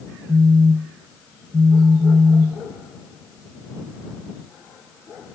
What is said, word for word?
(no speech)